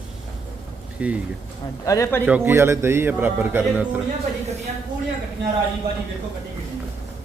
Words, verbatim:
ਠੀਕ ਹੈ ਅਜੇ ਭਾਜੀ ਚੌਕੀ ਵਾਲੇ ਦਹੀਂ ਆ ਬਰਾਬਰ ਕਰਨਾ ਉੱਤਰ ਪੂਰੀਆਂ ਭਾਜੀ ਕੱਟੀਆਂ ਪੂਰੀਆਂ ਕੱਟੀਆਂ ਰਾਜੀ ਬਾਜੀ ਵੇਖੋ ਕੱਟੀ